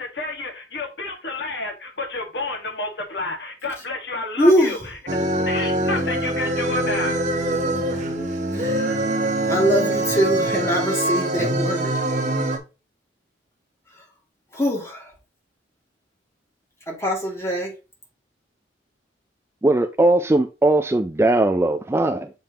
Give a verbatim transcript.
to tell you, you're built to last, but you're born to multiply. God bless you. I love Ooh. you. There's nothing you can do about it. I love you too, and I receive that word. Whew. Apostle J. What an awesome, awesome download. My